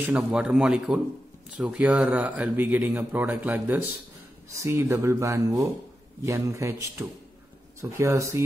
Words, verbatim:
of water molecule. So here uh, I'll be getting a product like this, C double band O N H two. So here C